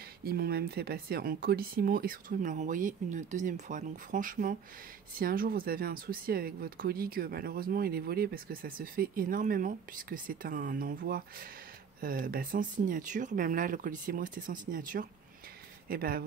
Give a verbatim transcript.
Ils m'ont même fait passer en colissimo et surtout ils me l'ont renvoyé une deuxième fois. Donc franchement, si un jour vous avez un souci avec votre colis, que malheureusement il est volé, parce que ça se fait énormément puisque c'est un envoi euh, bah, sans signature, même là le colissimo c'était sans signature, et bah